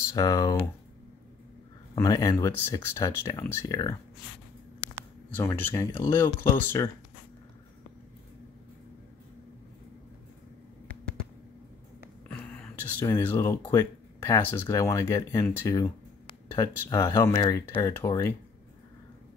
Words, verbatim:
So I'm going to end with six touchdowns here. So we're just going to get a little closer. Just doing these little quick passes because I want to get into touch uh, Hail Mary territory.